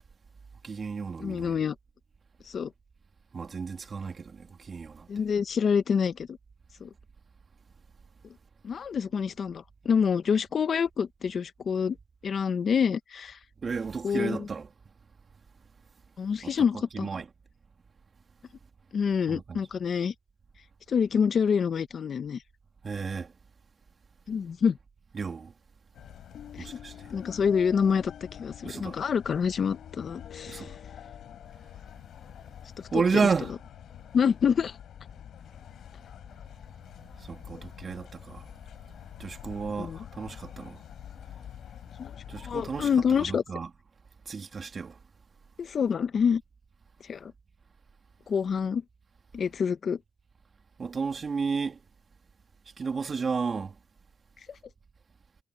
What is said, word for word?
ごきげんようの海の。海の親。そう。まあ全然使わないけどね、ごきげんようなんて。全然知られてないけど。そう。なんでそこにしたんだろう。でも、女子校がよくって女子校選んで、え、男嫌いだっこたの？う、あの好きじゃなかったな。男キモい。うん。なんそんな感じ。かね、一人気持ち悪いのがいたんだよね。えうん。ー、りょうもしかして。なんかそういう名前だった気がする。なんか 嘘だろ。R から始まった、ちょ嘘だろ。っと太っ俺じゃん。てる人だ。そっか、男嫌いだったか。女子校はうん。楽しかったの？女子校楽しうん、かったか楽しかったよ。どうか次聞かしてよ。そうだね。じゃあ、後半へ続く。お楽しみ。引き伸ばすじゃん。